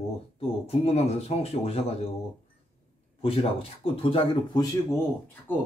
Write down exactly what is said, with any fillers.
또 궁금한 것을 성욱 씨 오셔가지고 보시라고 자꾸 도자기로 보시고 자꾸